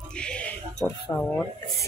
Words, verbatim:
Por favor,